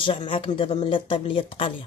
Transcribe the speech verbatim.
نرجع معاكم دابا ملي طيب ليا الطقاليه.